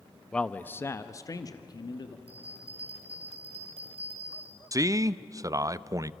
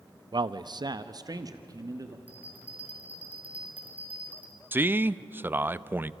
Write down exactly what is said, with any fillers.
While they sat, a stranger came into the... See, said I, pointing